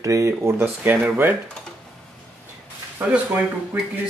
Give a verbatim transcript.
tray or the scanner bed. So I'm just going to quickly